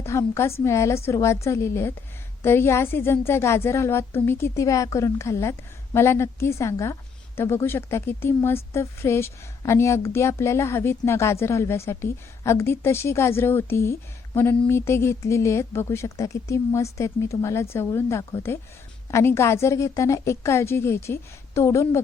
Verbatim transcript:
हमखास मिळायला सुरुवात झालेली आहेत. तर या सीझनचा गाजर हलवा तुम्ही किती वेळा करून खाल्लात मला नक्की सांगा. तर बघू शकता किती मस्त फ्रेश आणि अगदी आपल्याला हवीत ना गाजर हलव्यासाठी अगदी तशी गाजरं होती ही, म्हणून मी ते घेतलेली आहेत. बघू शकता किती मस्त आहेत. मी तुम्हाला जवळून दाखवते. आणि गाजर घेताना एक काळजी घ्यायची, तोडून